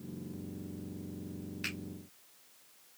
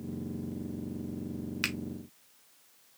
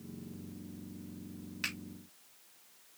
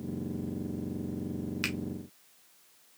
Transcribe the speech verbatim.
(no speech)